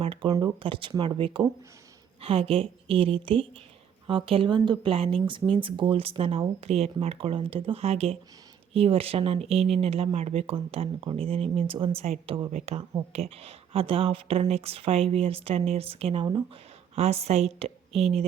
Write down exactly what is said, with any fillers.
ಮಾಡಿಕೊಂಡು ಖರ್ಚು ಮಾಡಬೇಕು. ಹಾಗೆ ಈ ರೀತಿ ಕೆಲವೊಂದು ಪ್ಲ್ಯಾನಿಂಗ್ಸ್ ಮೀನ್ಸ್ ಗೋಲ್ಸ್ನ ನಾವು ಕ್ರಿಯೇಟ್ ಮಾಡ್ಕೊಳ್ಳೋವಂಥದ್ದು. ಹಾಗೆ ಈ ವರ್ಷ ನಾನು ಏನೇನೆಲ್ಲ ಮಾಡಬೇಕು ಅಂತ ಅಂದ್ಕೊಂಡಿದ್ದೀನಿ, ಮೀನ್ಸ್ ಒಂದು ಸೈಟ್ ತೊಗೋಬೇಕಾ, ಓಕೆ, ಅದು after next five years ten ಇಯರ್ಸ್ಗೆ ನಾವು ಆ ಸೈಟ್ ಏನಿದೆ